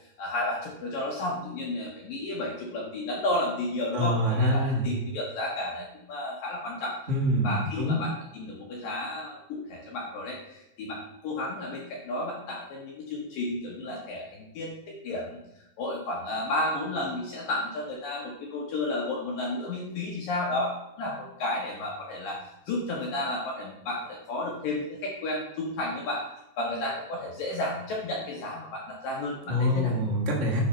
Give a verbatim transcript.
à, hai ba chục nữa cho nó xong, tự nhiên, ờ, phải nghĩ bảy chục làm gì, đắn đo làm gì nhiều, đúng không? Ờ Cho nên là ha. phải tìm cái việc giá cả này cũng, a, khá là quan trọng. Ừm, Và khi mà đúng. bạn đã tìm được một cái giá cụ thể cho bạn rồi đấy, thì bạn cũng cố gắng là bên cạnh đó bạn tạo thêm những cái chương trình, kiểu như là, thẻ thành viên tích điểm, hội khoảng, à, ba bốn lần mình sẽ tặng cho người ta một cái voucher là hội một lần nữa miễn phí thì sao? Đó, cũng là một cái để mà có thể là giúp cho người ta là có thể bạn có thể có được thêm những cái khách quen trung thành như bạn, và người ta cũng có thể dễ dàng chấp nhận cái giá mà bạn đặt ra hơn. Bạn thấy thế nào? Ồ, cách này hay.